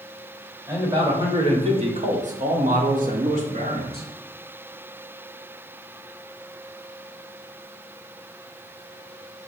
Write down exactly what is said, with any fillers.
and about one hundred fifty Colts, all models and most variants.